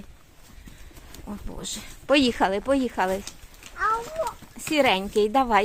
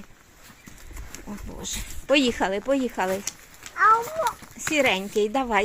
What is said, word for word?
О, Боже. Поїхали, поїхали. Сіренький, давай.